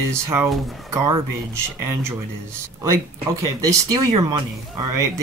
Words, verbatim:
is how garbage Android is. Like, okay, they steal your money, alright?